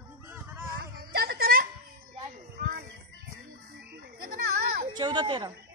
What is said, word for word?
चौदह तेरह